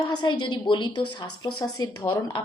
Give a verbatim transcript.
ভাষায় যদি বলি তো শ্বাস প্রশ্বাসের ধরন